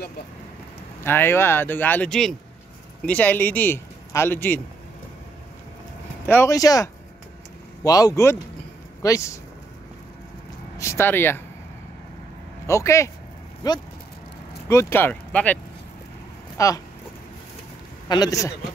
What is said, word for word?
Aywa, dog halogen. Hindi siya L E D, halogen. Kaya okay siya. Wow, good. Guys. Staria. Okay. Good. Good car. Bakit? Ah. Ano din sa